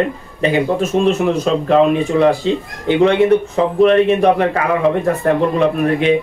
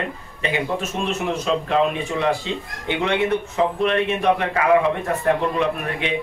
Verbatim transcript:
দেখেন কত সুন্দর সুন্দর সব গাউন নিয়ে চলে আসছি। এগুলো কিন্তু সবগুলোরই কিন্তু আপনার কালার হবে, জাস্ট স্যাম্পলগুলো আপনাদেরকে